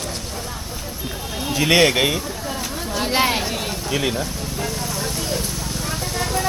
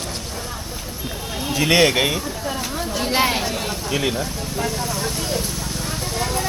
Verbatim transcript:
जिले आहे का ही? जिला आहे. जिली ना.